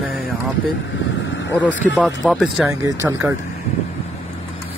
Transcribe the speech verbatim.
यहाँ पे और उसके बाद वापस जाएंगे चलकट।